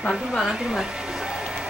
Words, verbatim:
Langsung Pak, langsung Pak.